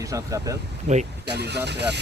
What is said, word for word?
Les gens te rappellent? Oui. Quand les gens te rappellent.